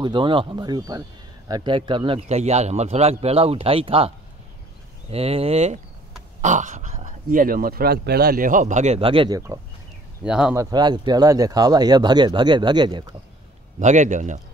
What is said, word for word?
दोनों हमारे ऊपर अटैक करने के तैयार है। मथुरा का पेड़ा उठाई था, ए आ ये लो मथुरा का पेड़ा ले हो, भगे भगे देखो, यहाँ मथुरा का पेड़ा दिखावा, ये भगे भगे भगे देखो, भगे दोनों।